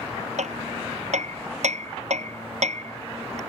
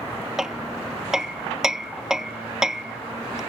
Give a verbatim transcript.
(no speech)